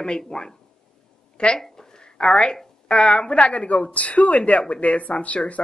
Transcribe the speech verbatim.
made one. Okay? All right? Um, we're not going to go too in depth with this, I'm sure. So